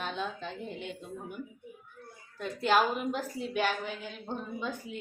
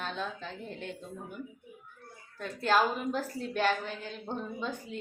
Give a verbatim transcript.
आला होता घ्यायला येतो म्हणून, तर ती आवरून बसली, बॅग वगैरे भरून बसली.